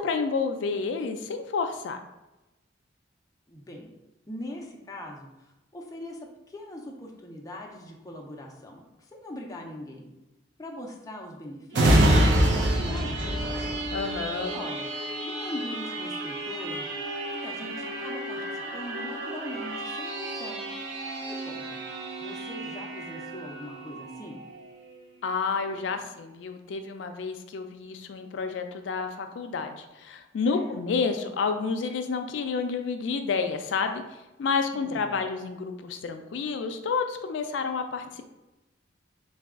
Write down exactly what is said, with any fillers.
para envolver eles sem forçar? Bem, nesse caso, ofereça pequenas oportunidades de colaboração, sem obrigar ninguém, para mostrar os benefícios. Aham. Olha, num ambiente respeitoso, muita gente acaba participando naturalmente, sem pressão. Me conta, você já presenciou alguma coisa assim? Ah, eu já sim, viu? Teve uma vez que eu vi isso em projeto da faculdade. No começo, alguns eles não queriam dividir ideias, sabe? Mas com Hum. trabalhos em grupos tranquilos, todos começaram a participar.